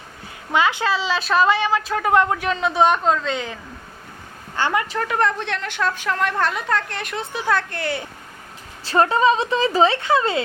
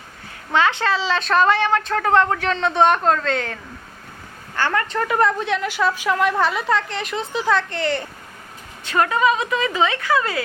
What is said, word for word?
মাশাআল্লাহ, সবাই আমার ছোট বাবুর জন্য দোয়া করবেন। আমার ছোট বাবু যেন সব সময় ভালো থাকে, সুস্থ থাকে। ছোট বাবু তুমি দই খাবে?